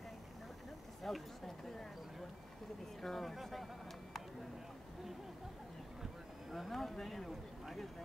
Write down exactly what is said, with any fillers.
Uh-huh, Daniel. I guess